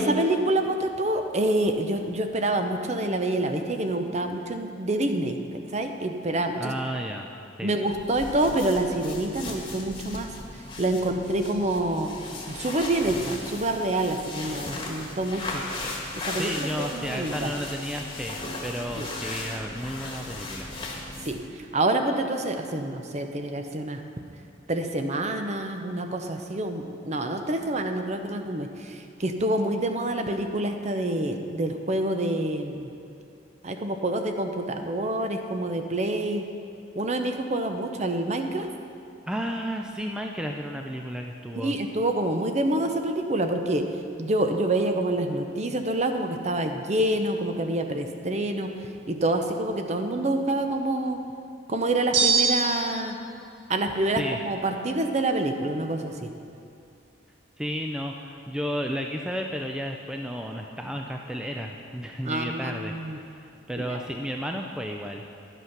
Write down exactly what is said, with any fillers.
Esa película, ponte tú, eh, yo, yo esperaba mucho de La Bella y la Bestia, que me gustaba mucho de Disney, ¿sabes? Esperaba mucho. Ah, ya. Sí. Me gustó y todo, pero La Sirenita me gustó mucho más. La encontré como súper bien hecha, súper real, así me, me gustó mucho. Esa sí, yo sí, a esa no le tenía fe, pero sí, muy buena película. Sí, ahora ponte tú, hace, hace, no sé, tiene que hacer unas tres semanas, una cosa así, un, no, no tres semanas, no creo que más de un mes, que estuvo muy de moda la película esta de, del juego de, hay como juegos de computadores, como de Play, uno de mis hijos juega mucho, al Minecraft. Ah, sí, Minecraft era una película que estuvo... Sí, estuvo como muy de moda esa película, porque yo, yo veía como en las noticias, en todos lados, como que estaba lleno, como que había preestreno, y todo así, como que todo el mundo buscaba como, como ir a las primeras, a las primeras sí. como partidas de la película, una cosa así. Sí, no, yo la quise ver, pero ya después no, no estaba en cartelera, llegué ah. tarde. Pero sí, mi hermano fue igual.